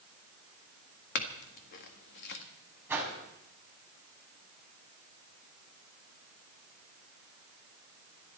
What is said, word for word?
(no speech)